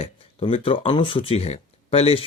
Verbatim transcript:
तो मित्रों अनुसूची है, पहले